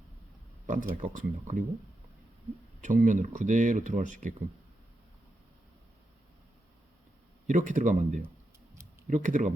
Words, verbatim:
반드가 꺾습니다. 그리고 정면으로 그대로 들어갈 수 있게끔 이렇게 들어가면 안 돼요. 이렇게 들어가면